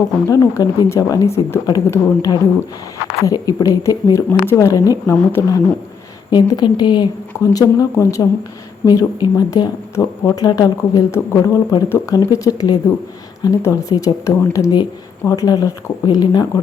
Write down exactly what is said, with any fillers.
పోకుండా నువ్వు కనిపించావు అని సిద్ధు అడుగుతూ ఉంటాడు. సరే ఇప్పుడైతే మీరు మంచివారని నమ్ముతున్నాను, ఎందుకంటే కొంచెంలో కొంచెం మీరు ఈ మధ్యతో పోట్లాటాలకు వెళ్తూ గొడవలు పడుతూ కనిపించట్లేదు అని తులసి చెప్తూ ఉంటుంది. పోట్లాటాలకు వెళ్ళిన